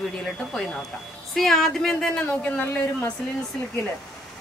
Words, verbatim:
വീഡിയോയിലോട്ട് പോയി നോക്കാം. സി ആദ്യമേ തന്നെ നോക്കി നല്ലൊരു മസ്ലിൻ സിൽക്കില്